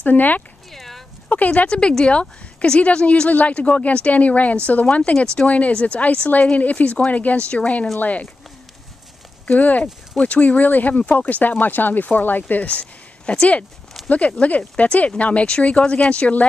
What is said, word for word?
The neck? Yeah. Okay, that's a big deal because he doesn't usually like to go against any rein. So the one thing it's doing is it's isolating if he's going against your rein and leg. Good, which we really haven't focused that much on before like this. That's it. Look at, look at, that's it. Now make sure he goes against your leg.